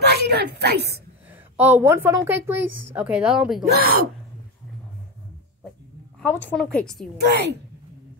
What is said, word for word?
Smash it in the face! Oh, one funnel cake, please? Okay, that'll be good. No! Wait, how much funnel cakes do you want? Three!